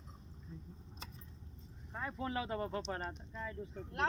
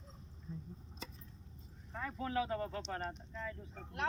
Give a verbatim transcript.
काय फोन लावता बाबा पप्पाला आता काय दुसरं